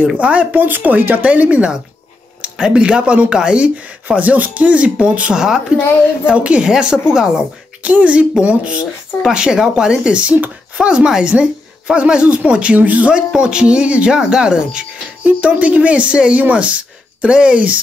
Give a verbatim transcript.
Ah, é pontos corridos, já tá eliminado. Aí brigar para não cair, fazer os quinze pontos rápido, é o que resta pro Galão. quinze pontos para chegar ao quarenta e cinco, faz mais, né? Faz mais uns pontinhos, dezoito pontinhos já garante. Então tem que vencer aí umas três,